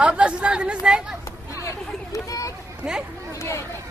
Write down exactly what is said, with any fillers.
Abla sizin adınız ne? Ne?